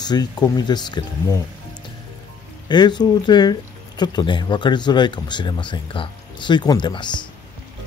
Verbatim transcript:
吸い込みですけども、映像でちょっとね分かりづらいかもしれませんが、吸い込んでます。